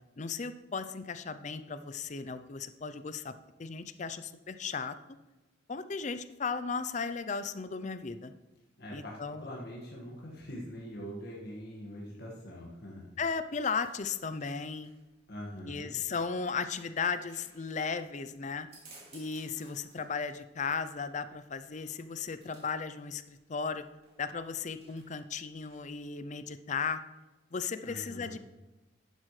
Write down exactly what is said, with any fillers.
Não sei o que pode se encaixar bem pra você, né, o que você pode gostar, porque tem gente que acha super chato, como tem gente que fala: "Nossa, ai legal, isso mudou minha vida". É, Então particularmente eu nunca fiz nem ioga e nem meditação. É, pilates também, e Aham. são atividades leves, né, e se você trabalha de casa dá pra fazer, se você trabalha de um escritório, dá pra você ir pra um cantinho e meditar. Você precisa de Aham.